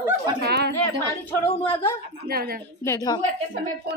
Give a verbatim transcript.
हां ले पानी छोड़ो नु आगे ना ना ले धो